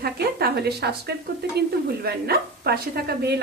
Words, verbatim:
থাকে তাহলে সাবস্ক্রাইব করতে কিন্তু ভুলবেন না, পাশে থাকা বেল